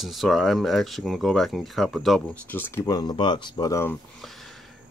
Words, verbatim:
So I'm actually going to go back and cop a double just to keep one in the box. But um,